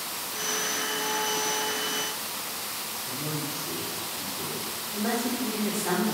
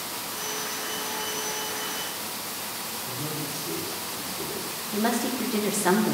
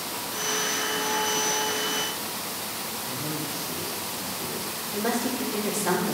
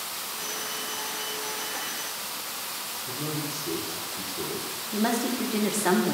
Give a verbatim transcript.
You must eat for dinner something.